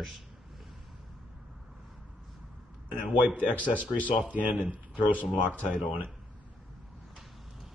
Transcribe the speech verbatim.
And then wipe the excess grease off the end and throw some Loctite on it.